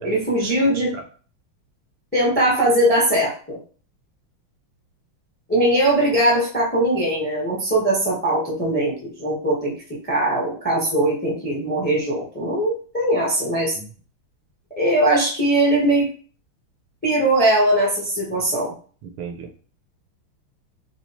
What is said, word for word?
Ele fugiu de tentar fazer dar certo. E ninguém é obrigado a ficar com ninguém, né? Eu não sou dessa pauta também, que juntou tem que ficar, ou casou e tem que morrer junto. Não tem essa, mas eu acho que ele meio pirou ela nessa situação. Entendi.